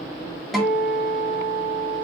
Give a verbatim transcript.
(no speech)